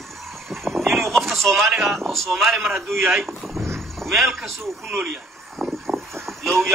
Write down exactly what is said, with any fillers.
inuu qofka Soomaaliga oo Soomaali mar haduu yahay meel ka soo ku nool yahay